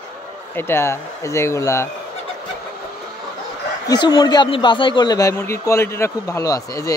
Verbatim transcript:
এটা এই যে এগুলা কিছু মুরগি আপনি বাছাই করলে ভাই মুরগির কোয়ালিটিটা খুব ভালো আছে। এই যে